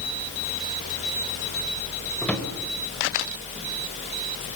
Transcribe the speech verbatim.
(no speech)